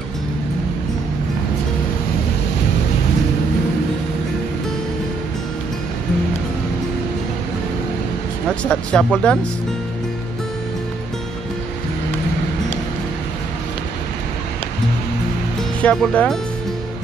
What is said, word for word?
What's that? Shuffle dance? Shuffle dance?